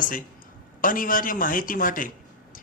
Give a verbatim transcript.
પાસે અનિવાર્ય માહિતી માટે